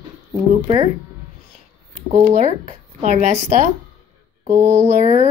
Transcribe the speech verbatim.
Looper, Golurk, Larvesta, Golurk.